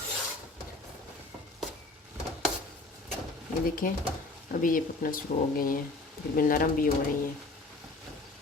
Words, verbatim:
ये देखें अभी ये पकना शुरू हो गई हैं, बिल्कुल नरम भी हो रही हैं।